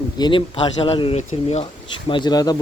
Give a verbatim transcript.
Yeni parçalar üretilmiyor. Çıkmacılarda